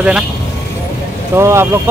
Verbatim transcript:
देना। तो आप लोग